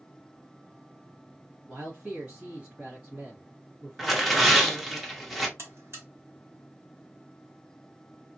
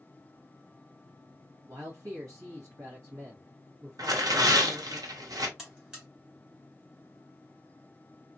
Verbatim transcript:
Wild fear seized Braddock's men, who fought.